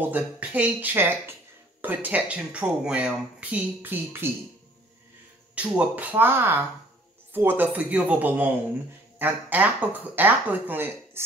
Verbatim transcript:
the Paycheck Protection Program, P P P. To apply for the forgivable loan, an applicant